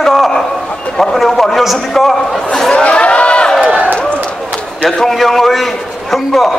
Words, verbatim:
박근혜 후보 아니었습니까? 대통령의 형과